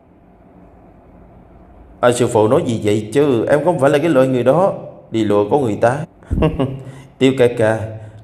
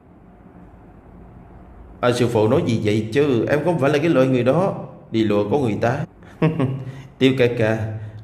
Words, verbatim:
À, sư phụ nói gì vậy chứ? Em không phải là cái loại người đó đi lừa có người ta. Tiêu ca ca,